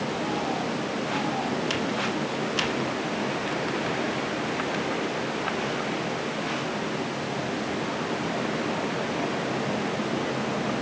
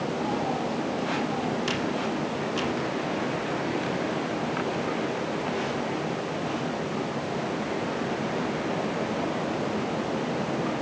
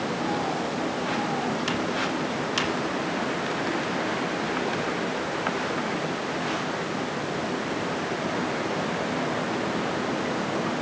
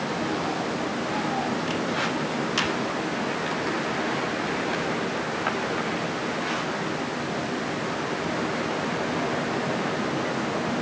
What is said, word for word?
(no speech)